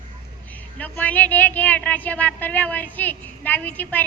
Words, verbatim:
लोकमान्य टिळक हे अठराशे बहात्तरव्या वर्षी दहावीची